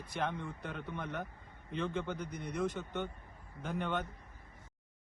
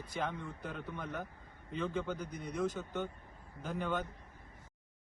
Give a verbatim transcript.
आम्ही उत्तर तुम्हाला योग्य पद्धतीने देऊ शकतो. धन्यवाद.